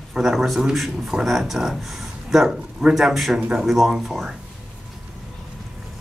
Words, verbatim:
for that resolution, for that, uh, that redemption that we long for.